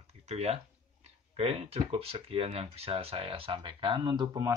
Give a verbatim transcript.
gitu ya. Oke, cukup sekian yang bisa saya sampaikan untuk pemasaran